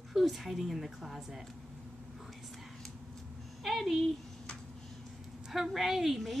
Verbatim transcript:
Who's hiding in the closet? Who is that? Eddie! Hooray!